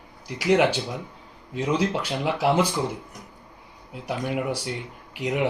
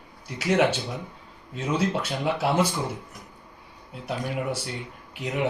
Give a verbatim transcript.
तिथले राज्यपाल विरोधी पक्षांना कामच करू देत नाही. तामिळनाडू असेल, केरळ